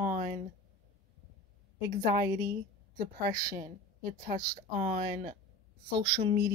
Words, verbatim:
on anxiety, depression. It touched on social media